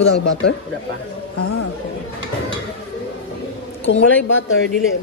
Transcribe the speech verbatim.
Without butter? Wala pa. Ah, okay. Kung walay butter, dili